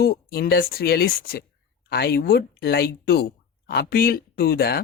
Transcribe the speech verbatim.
industrialists, I would like to appeal to the